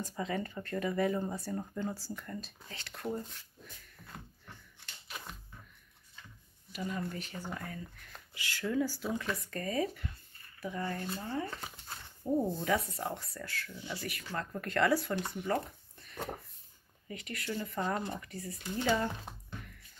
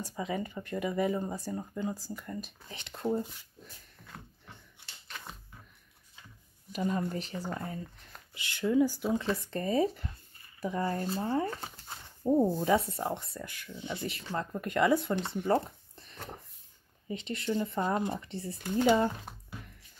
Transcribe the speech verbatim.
Transparentpapier oder Vellum, was ihr noch benutzen könnt. Echt cool. Und dann haben wir hier so ein schönes dunkles Gelb. Dreimal. Oh, das ist auch sehr schön. Also ich mag wirklich alles von diesem Block. Richtig schöne Farben, auch dieses Lila.